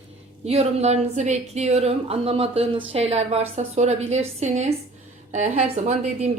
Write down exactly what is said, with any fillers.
Yorumlarınızı bekliyorum. Anlamadığınız şeyler varsa sorabilirsiniz. Her zaman dediğim gibi